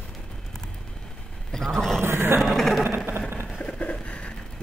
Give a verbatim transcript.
No.